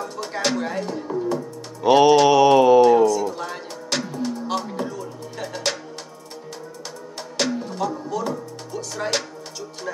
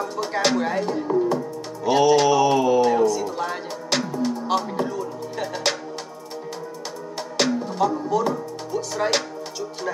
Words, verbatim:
Ồ.